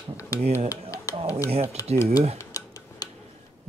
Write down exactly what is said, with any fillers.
Hopefully, uh, all we have to do